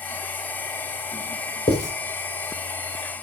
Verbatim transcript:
(no speech)